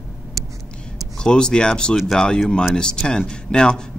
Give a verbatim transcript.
Close the absolute value minus ten. Now,